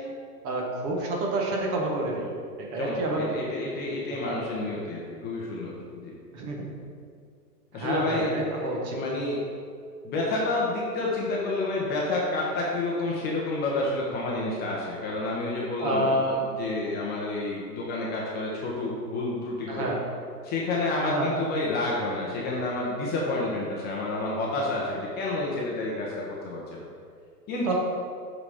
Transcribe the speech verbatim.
আ খুব সততার সাথে ক্ষমা করে দেই। এটাই কি চমৎকার! আমার এটাই এটাই এটাই এটাই হুম। মানুষের নিয়তি আরকি। খুবই সুন্দর। জি। আসলে হ্যাঁ, ভাই ভাই এটা হচ্ছে। মানি ব্যথাটার দিকটা চিন্তা করলে ভাই ব্যথার কাটটা কিরকম সেরকম ভাবে আসলে ক্ষমা জিনিসটা আসে। কারণ আমি ওই যে বললাম আ যে আমার ওই দোকানে কাজ করে ছোট ভুল ত্রুটি করে। হ্যাঁ, সেখানে আমার হ্যাঁ। কিন্তু ভাই রাগ হয় না। সেখানে আমার ডিসঅ্যাপয়েন্টমেন্ট আসে। আমার আমার হতাশা আসে যে কেন এই ছেলেটা এই কাজটা করতে পারছে না। কিন্তু